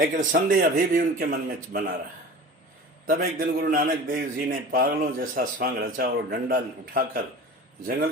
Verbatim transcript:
लेकिन संदेह अभी भी उनके मन में बना रहा। तब एक दिन गुरु नानक देव जी ने पागलों जैसा स्वांग रचा और डंडा उठाकर जंगल